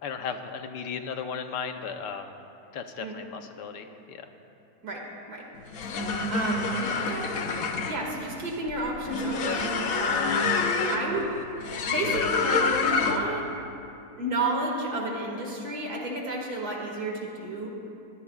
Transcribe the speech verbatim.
I don't have an immediate another one in mind, but, um, that's definitely a Mhm. possibility, yeah. Right, right. Um, yeah, so just keeping your options open. Um, I would basically, like, if you want knowledge of an industry, I think it's actually a lot easier to do